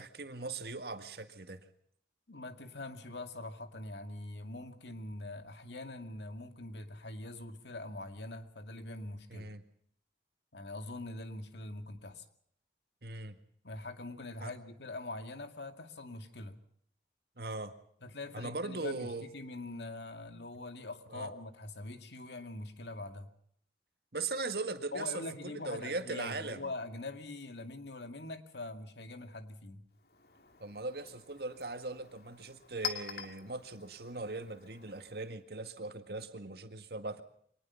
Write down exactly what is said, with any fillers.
التحكيم المصري يقع بالشكل ده؟ ما تفهمش بقى صراحة، يعني ممكن أحيانا ممكن بيتحيزوا لفرقة معينة، فده اللي بيعمل مشكلة. امم. يعني أظن ده المشكلة اللي ممكن تحصل. امم. يعني الحكم ممكن يتحيز لفرقة معينة فتحصل مشكلة. اه. فتلاقي الفريق انا التاني برضو. بقى بيشتكي من آه، اللي هو ليه أخطاء وما اه. اتحسبتش ويعمل مشكلة بعدها. بس انا عايز اقول لك ده هو بيحصل يقول لك في كل يجيبوا دوريات حكاية اللي هو العالم. أجنبي، لا مني ولا منك، فمش هيجامل حد فينا. طب ما ده بيحصل في كل دوريات العالم. عايز اقول لك، طب ما انت شفت ماتش برشلونة وريال مدريد الاخراني، الكلاسيكو، اخر كلاسيكو اللي برشلونة كسب فيه اربعة.